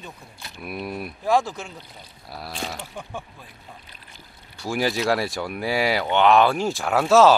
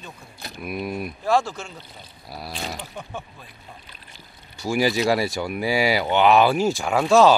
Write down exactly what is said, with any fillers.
좋거든. 음. 야도 그런 것더라고. 아. 분야지간에 좋네. 와, 언니 잘한다.